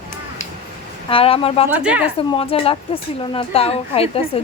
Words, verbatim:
আর আমার বাচ্চাদের কাছে মজা লাগতেছিল না, তাও খাইতেছে।